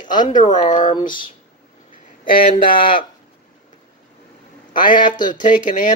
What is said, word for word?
underarms, and uh, I have to take an